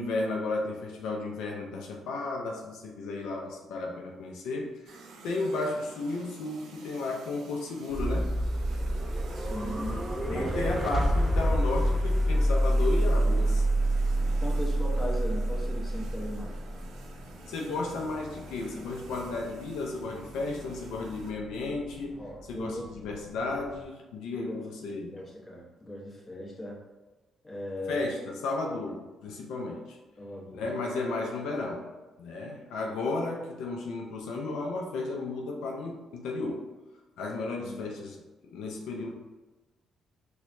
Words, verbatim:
Inverno agora tem Festival de Inverno da Chapada, se você quiser ir lá, você vale a pena conhecer. Tem o Baixo Sul e o Sul, que tem lá com o Porto Seguro, né? E tem a parte que está ao norte, que fica em Salvador e Alagoas. Qual desses locais aí? Qual seria o seu interesse mais? Você gosta mais de quê? Você gosta de qualidade de vida, você gosta de festa, você gosta de meio ambiente, oh, você gosta de diversidade? Diga aí como você gosta, cara. Gosto de festa. É... Festa, Salvador, principalmente. Oh, né? Mas é mais no verão. Né? Agora que estamos indo para o São João, a festa muda para o interior. As melhores festas nesse período